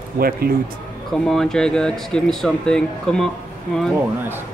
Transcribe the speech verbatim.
Work loot. Come on, Jagex, give me something. Come on. Come on. Oh, nice.